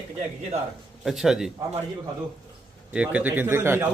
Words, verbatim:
ਇੱਕ ਹੈਗੀ ਜੇਦਾਰ। ਅੱਛਾ ਜੀ, ਆ ਮਾੜੀ ਜੀ ਵਿਖਾ ਦਿਓ। ਇੱਕ ਚ ਕਿੰਦੇ ਘੱਟ